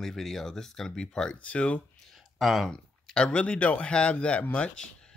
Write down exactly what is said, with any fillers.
video. This is going to be part two. Um, I really don't have that much